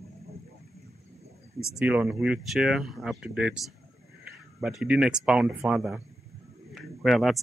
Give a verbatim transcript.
He's still on wheelchair, up to date, but he didn't expound further where that's